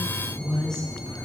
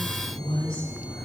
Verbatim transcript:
was